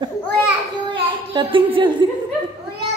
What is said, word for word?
cutting चल रही